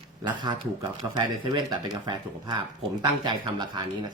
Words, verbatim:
ราคาถูกกับกาแฟในเซเว่นแต่เป็นกาแฟสุขภาพผมตั้งใจทำราคานี้นะ